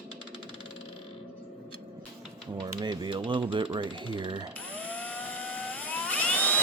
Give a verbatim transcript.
Or maybe a little bit right here.